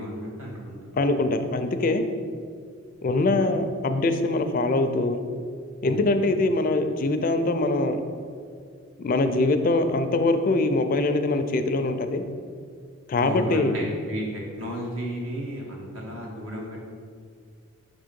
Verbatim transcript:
అనుకుంటారు. అందుకే ఉన్న అప్డేట్స్‌ని మనం ఫాలో అవుతూ ఎందుకంటే ఇది మన జీవితాంతం మనం మన జీవితం అంతవరకు ఈ మొబైల్ అనేది మన చేతిలోనే ఉంటది. కాబట్టి అవునండి. ఈ టెక్నాలజీని అంతలా దూరం పెట్